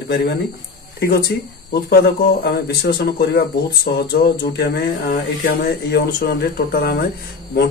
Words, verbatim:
परिबानी ठीक अछि उत्पादक आम विश्लेषण करने बहुत सहज जो ये अनुशीलन टोटाल आम